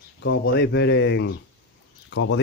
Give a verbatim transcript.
Como podéis ver en... Como podéis